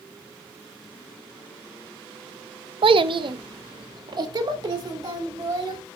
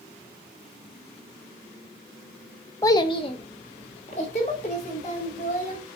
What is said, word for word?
Hola, miren, estamos presentando